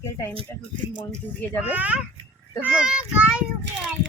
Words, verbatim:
বিকেল টাইমটা সত্যি মন জুড়িয়ে যাবে। তো